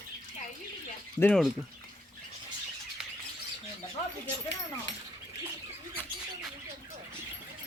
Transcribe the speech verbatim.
ഇതിന് കൊടുക്ക്.